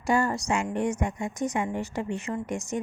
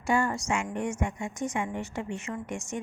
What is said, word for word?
একটা স্যান্ডউইচ দেখাচ্ছি। স্যান্ডউইচটা ভীষণ টেস্টি।